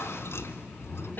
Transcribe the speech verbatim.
(no speech)